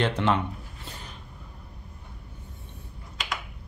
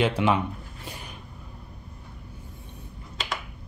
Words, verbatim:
dia tenang.